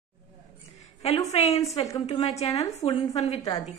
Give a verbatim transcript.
Hello friends, welcome to my channel food and fun with Radhika.